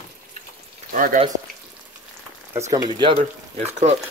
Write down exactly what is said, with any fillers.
All right, guys. That's coming together. It's cooked.